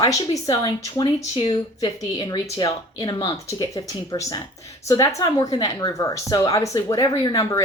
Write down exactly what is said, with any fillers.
I should be selling twenty-two fifty in retail in a month to get fifteen percent. So that's how I'm working that in reverse. So obviously whatever your number